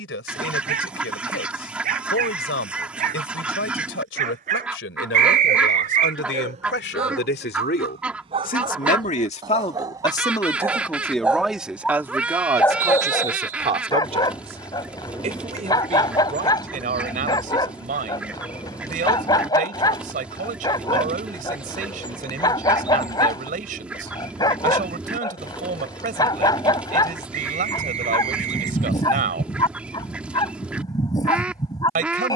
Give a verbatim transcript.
lead us in a particular case. For example, if we try to touch a reflection in a looking glass under the impression that it is real. Since memory is fallible, a similar difficulty arises as regards consciousness of past objects. If we have been right in our analysis of mind, the ultimate data of psychology are only sensations and images and their relations. I shall return to the former presently. It is the latter that I wish to discuss now. I come